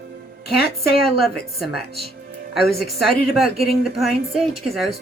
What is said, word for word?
Can't say I love it so much. I was excited about getting the pine sage because I was